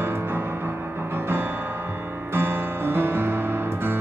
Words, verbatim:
(no speech)